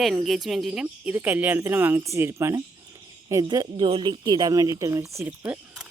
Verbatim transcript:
എൻഗേജ്മെൻറ്റിനും ഇത് കല്യാണത്തിനും വാങ്ങിച്ച ചെരുപ്പാണ്. ഇത് ജോലിക്ക് ഇടാൻ വേണ്ടിയിട്ട് ഒരു ചെരുപ്പ്.